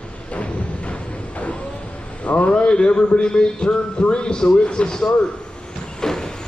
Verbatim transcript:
All right, everybody made turn three, so it's a start.